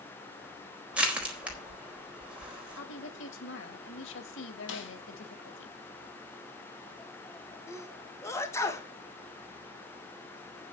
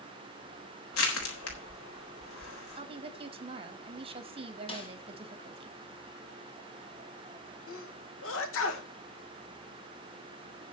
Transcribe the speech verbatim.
I'll be with you tomorrow, and we shall see wherein is the difficulty.